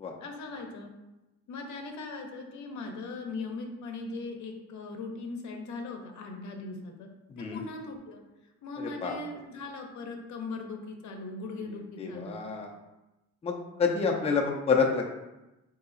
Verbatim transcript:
वाह! असं व्हायचं. मग त्याने काय व्हायचं, की माझं नियमितपणे जे एक अ, रुटीन सेट झालं होतं आठ दहा दिवसाचं, ते हं. पुन्हा तुटलं. मग अरे माझे बापरे! झालं परत कंबरदुखी चालू, हे गुडघेदुखी चालू. देवा! मग कधी आपल्याला मग परत लाग